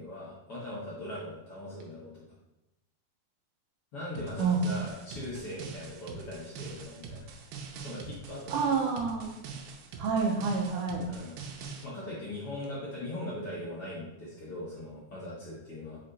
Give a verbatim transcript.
はわざわざドラゴンを倒すんだろうとか、なんでわざわざ中世みたいなところを舞台にしているのみたいな、そのヒットああはいはいはい、うんまあ、かといって日本が舞台日本が舞台でもないんですけど、そのマザーツーっていうのは